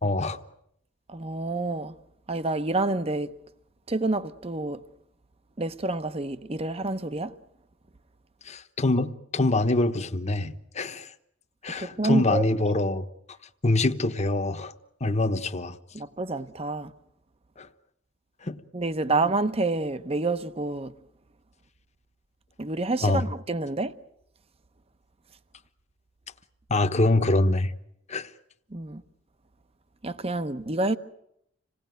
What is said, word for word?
어, 어, 아니, 나 일하는데 퇴근하고 또 레스토랑 가서 일, 일을 하란 소리야? 돈, 돈 많이 벌고 좋네. 그렇긴 돈 한데, 많이 벌어. 음식도 배워. 얼마나 좋아. 나쁘지 않다. 근데 이제 남한테 먹여주고 요리할 시간이 어. 없겠는데? 아, 그건 그렇네. 음. 야, 그냥 네가 해.